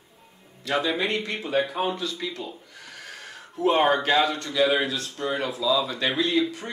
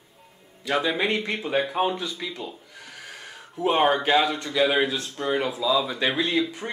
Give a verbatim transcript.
Now, there are many people, there are countless people who are gathered together in the spirit of love, and they really appreciate